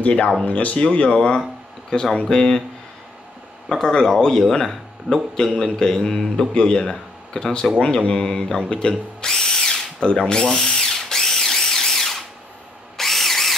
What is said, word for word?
dây đồng nhỏ xíu vô á, cái xong cái nó có cái lỗ giữa nè, đút chân linh kiện đút vô vậy nè, cái nó sẽ quấn vòng vòng cái chân, tự động nó quấn.